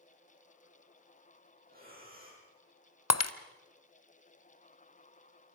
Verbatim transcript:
(no speech)